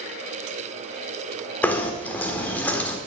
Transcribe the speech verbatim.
(no speech)